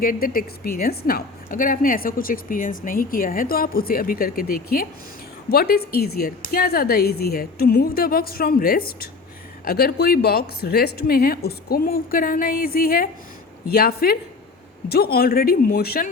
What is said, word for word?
Get that experience now. अगर आपने ऐसा कुछ एक्सपीरियंस नहीं किया है तो आप उसे अभी करके देखिए। वॉट इज़ ईजियर, क्या ज़्यादा ईजी है, to move the box from rest, अगर कोई बॉक्स रेस्ट में है उसको मूव कराना ईजी है, या फिर जो ऑलरेडी मोशन